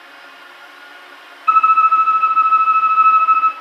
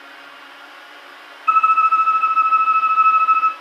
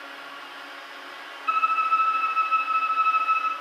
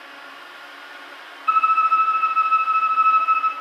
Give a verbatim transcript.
(no speech)